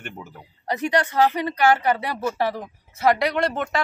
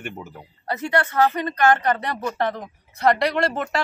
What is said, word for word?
Vote ਦਿਓ। ਅਸੀਂ ਤਾਂ ਸਾਫ਼ ਇਨਕਾਰ ਕਰਦੇ ਹਾਂ ਵੋਟਾਂ ਤੋਂ। ਸਾਡੇ ਕੋਲੇ ਵੋਟਾਂ